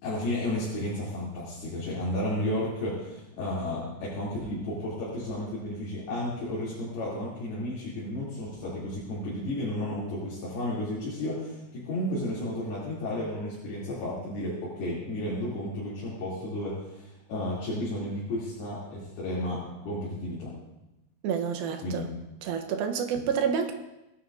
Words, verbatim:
alla fine è un'esperienza fantastica, cioè andare a New York, uh, ecco, anche lì può portarti solamente dei benefici. Anche ho riscontrato anche in amici che non sono stati così competitivi, non hanno avuto questa fame così eccessiva, che comunque se ne sono tornati in Italia con un'esperienza fatta e dire ok, mi rendo conto che c'è un posto dove uh, c'è bisogno di questa estrema competitività. Beh, no, certo, Quindi, certo, penso che potrebbe anche